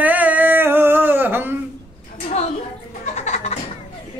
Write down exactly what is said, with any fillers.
हम